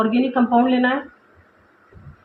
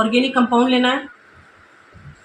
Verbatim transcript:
organic compound लेना है,